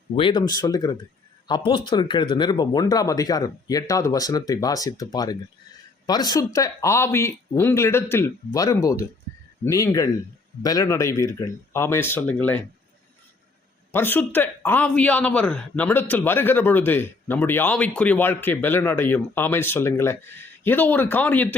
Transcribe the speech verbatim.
வேதம் சொல்லுகிறது. அப்போஸ்தலருக்கு எழுதின நிருபம் ஒன்றாம் அதிகாரம் எட்டாவது வசனத்தை வாசித்து பாருங்கள். பரிசுத்த ஆவி உங்களிடத்தில் வரும்போது நீங்கள் பலனடைவீர்கள். ஆமே சொல்லுங்களேன். பரிசுத்த ஆவியானவர் நம்மிடத்தில் வருகிற பொழுது நம்முடைய ஆவிக்குரிய வாழ்க்கை பலனடையும். ஆமே சொல்லுங்களேன். ஏதோ ஒரு காரியத்தை